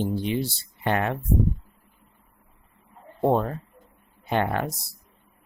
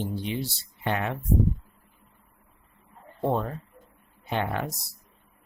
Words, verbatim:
in use have or has